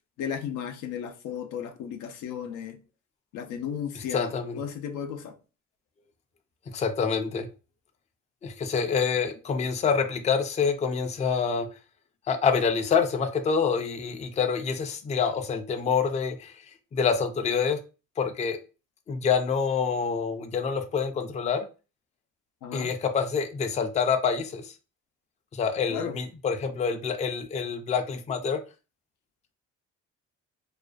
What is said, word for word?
de las imágenes, las fotos, las publicaciones, las denuncias, todo ese tipo de cosas. Exactamente. Es que se eh, comienza a replicarse, comienza a, a viralizarse más que todo. Y, y, y claro, y ese es, digamos, o sea, el temor de, de las autoridades, porque ya no, ya no los pueden controlar. Ajá. Y es capaz de, de saltar a países. O sea, el, claro. mi, por ejemplo, el, el, el Black Lives Matter